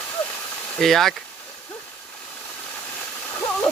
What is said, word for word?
I jak?